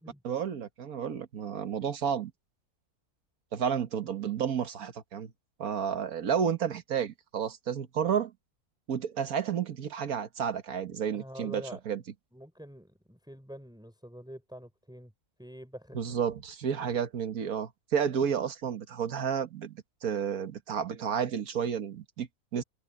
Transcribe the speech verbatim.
انا بقول لك انا بقول لك ما- الموضوع صعب. انت فعلا انت بت- بتدمر صحتك يعني. فلو انت محتاج خلاص لازم تقرر. وساعتها ممكن تجيب حاجه تساعدك عادي زي النيكوتين هقول باتش لك والحاجات دي. ممكن في البن من الصيدلية بتاع نيكوتين، في بخاخات بالظبط، في نيكوتين. حاجات من دي اه في ادويه اصلا بتاخدها بت بت بتع- بتعادل شويه، تديك